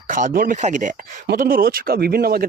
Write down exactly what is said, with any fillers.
ಕಾದು ನೋಡಬೇಕಾಗಿದೆ. ಮತ್ತೊಂದು ರೋಚಕ ವಿಭಿನ್ನವಾಗಿ